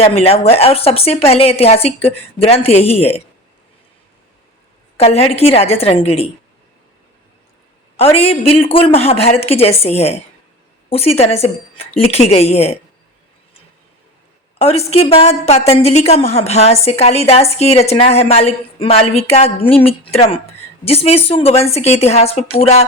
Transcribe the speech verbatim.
मिला हुआ है और सबसे पहले ऐतिहासिक ग्रंथ यही है, कल्हड़ की राजत रंगिणी। और ये बिल्कुल महाभारत की जैसे है, उसी तरह से लिखी गई है। और इसके बाद पतंजलि का महाभाष्य, कालिदास की रचना है माल मालविका अग्निमित्रम, जिसमें शुंग वंश के इतिहास पर पूरा